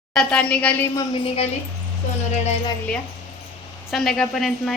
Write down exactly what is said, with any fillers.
आता निघाली, मम्मी निघाली, सोनू रडायला लागली. संध्याकाळपर्यंत नाही